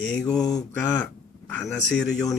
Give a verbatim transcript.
英語が話せるように